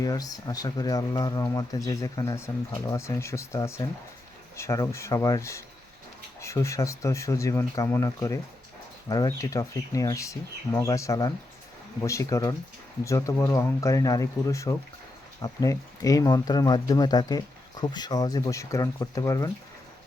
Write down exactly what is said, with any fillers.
Viewers, আশা করি আল্লাহর রহমতে যে যেখানে আছেন ভালো আছেন, সুস্থ আছেন। সবার সুস্বাস্থ্য সুজীবন কামনা করে আরও একটি টপিক নিয়ে আসছি, মগা চালান, বশীকরণ। যত বড় অহংকারী নারী পুরুষ হোক, আপনি এই মন্ত্রের মাধ্যমে তাকে খুব সহজে বশীকরণ করতে পারবেন।